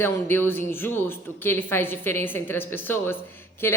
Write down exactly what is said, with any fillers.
é um Deus injusto, que ele faz diferença entre as pessoas, que ele